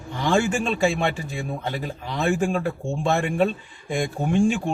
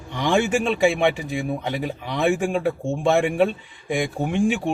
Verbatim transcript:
ആയുധങ്ങൾ കൈമാറ്റം ചെയ്യുന്നു, അല്ലെങ്കിൽ ആയുധങ്ങളുടെ കൂമ്പാരങ്ങൾ കുമിഞ്ഞു